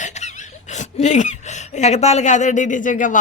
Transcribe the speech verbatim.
మీకు ఎగతాళి కాదండి నిజంగా.